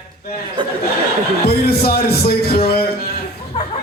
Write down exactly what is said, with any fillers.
But you decide to sleep through it.